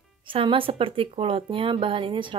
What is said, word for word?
Sama seperti kulotnya, bahan ini